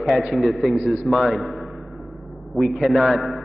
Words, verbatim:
attaching to things is mine. We cannot